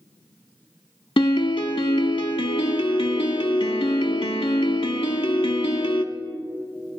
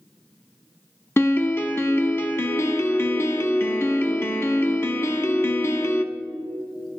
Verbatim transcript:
(no speech)